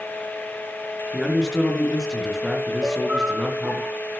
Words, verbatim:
He understood on the instant as that that his soldiers did not come.